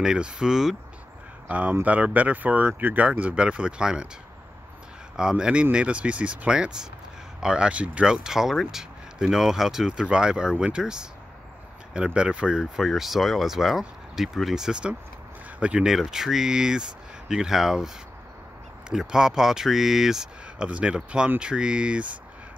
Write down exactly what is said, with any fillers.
natives food um, that are better for your gardens and better for the climate. Um, any native species plants are actually drought tolerant. They know how to survive our winters and are better for your for your soil as well. Deep rooting system, like your native trees. You can have your pawpaw trees, of those native plum trees,